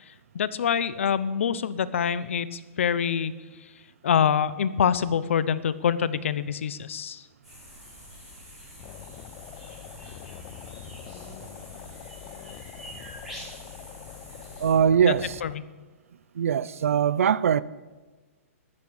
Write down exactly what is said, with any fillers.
That's why um, most of the time it's very uh, impossible for them to contradict any diseases. Uh, That's it yes, for me. yes. Uh, vampire.